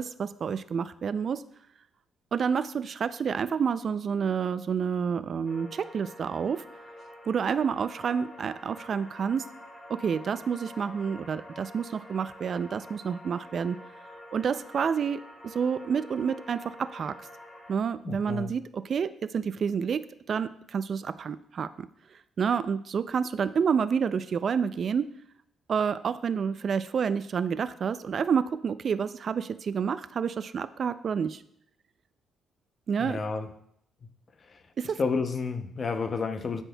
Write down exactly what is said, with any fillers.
ist, was bei euch gemacht werden muss. Und dann machst du schreibst du dir einfach mal so so 'ne so 'ne, ähm, Checkliste auf, wo du einfach mal aufschreiben äh, aufschreiben kannst: „Okay, das muss ich machen oder das muss noch gemacht werden, das muss noch gemacht werden.“ Und das quasi so mit und mit einfach abhakst, ne? Wenn man dann Mhm. sieht: „Okay, jetzt sind die Fliesen gelegt“, dann kannst du das abhang haken, ne? Und so kannst du dann immer mal wieder durch die Räume gehen, äh, auch wenn du vielleicht vorher nicht dran gedacht hast und einfach mal gucken: „Okay, was habe ich jetzt hier gemacht? Habe ich das schon abgehakt oder nicht?“ Ne? Ja. Ist Ich das glaube, das ist 'n ja, wollte grad sagen, ich glaube, das